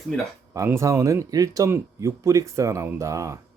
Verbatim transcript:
습니다. 망사어는 일 점 육 브릭스가 나온다.